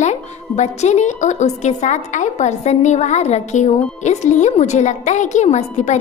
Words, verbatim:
बच्चे ने और उसके साथ आए पर्सन ने वहाँ रखे हो, इसलिए मुझे लगता है कि मस्ती पर